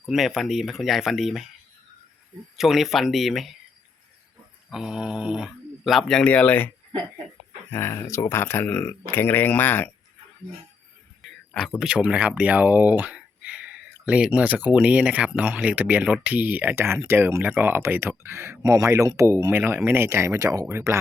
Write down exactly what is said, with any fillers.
คุณแม่ฟันดีไหมคุณยายฟันดีไหมช่วงนี้ฟันดีไหมอ๋อรับอย่างเดียวเลยอ่าสุขภาพท่านแข็งแรงมากอ่าคุณผู้ชมนะครับเดี๋ยวเลขเมื่อสักครู่นี้นะครับเนาะเลขทะเบียนรถที่อาจารย์เจิมแล้วก็เอาไปมอบให้หลวงปู่ไม่น้อยไม่แน่ใจว่าจะออกหรือเปล่า